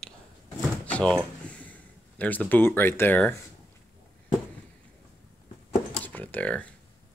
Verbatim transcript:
So there's the boot right there. Let's put it there.